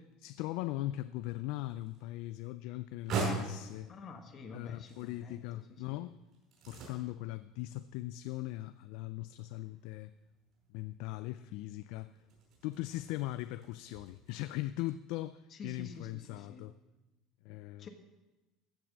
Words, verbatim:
si trovano anche a governare un paese, oggi anche nella classe ah, sì, vabbè, eh, politica, sì, no? Sì. Portando quella disattenzione alla nostra salute mentale e fisica. Tutto il sistema ha ripercussioni, cioè quindi tutto sì, viene sì, influenzato. Sì, sì, sì. Eh...